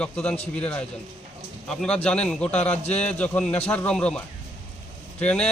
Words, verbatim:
রক্তদান শিবিরের আয়োজন। আপনারা জানেন গোটা রাজ্যে যখন নেশার রমরমা, ট্রেনে